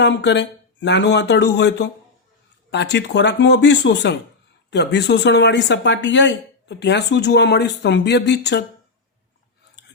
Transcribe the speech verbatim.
કામ કરે નાનું આંતરડું હોય તો? પાછી ખોરાકનું અભિશોષણ, તો અભિશોષણવાળી સપાટી આવી તો ત્યાં શું જોવા મળ્યું? સ્તંભીય દ્વિચ્છદ.